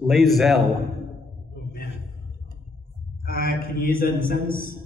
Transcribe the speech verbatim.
Lae'zel. Oh man. Uh, can you use that in a sentence?